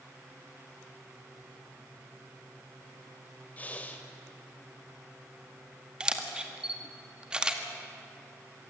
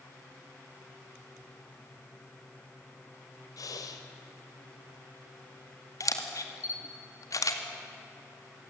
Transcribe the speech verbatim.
(no speech)